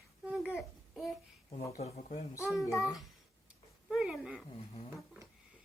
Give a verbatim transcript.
Bunu o tarafa koyar mısın? Böyle. Böyle mi? Hı hı.